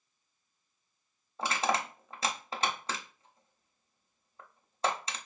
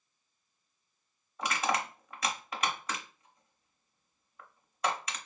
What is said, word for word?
(no speech)